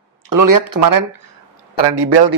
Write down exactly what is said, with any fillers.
Lu lihat kemarin Randy Bell di